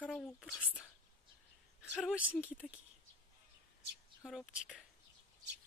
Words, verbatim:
корову просто. Хорошенький такие. Робчик.